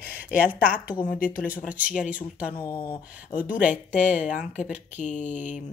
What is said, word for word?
E al tatto, come ho detto, le sopracciglia risultano uh, durette, anche perché